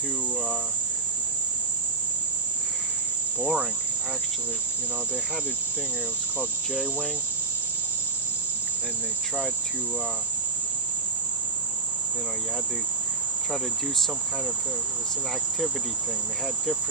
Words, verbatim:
too uh, boring, actually. You know, they had a thing, it was called J-Wing, and they tried to, uh, you know, you had to try to do some kind of, uh, it was an activity thing. They had different